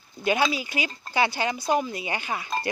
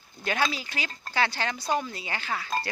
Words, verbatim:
เดี๋ยวถ้ามีคลิปการใช้น้ำส้มอย่างเงี้ยค่ะ